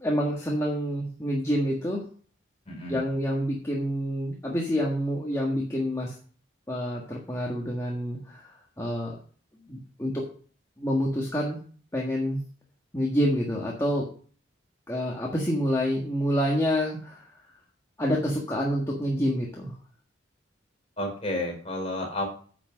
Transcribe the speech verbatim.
emang seneng nge-gym itu, Mhm. yang yang bikin apa sih yang mu yang bikin Mas, eee, terpengaruh dengan, eee, untuk memutuskan pengen nge-gym gitu? Atau, eee, apa sih mulai mulanya ada kesukaan untuk nge-gym itu? Oke, kalau ap